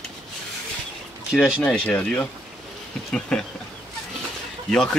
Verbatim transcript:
Kireç ne işe yarıyor? Yakıcı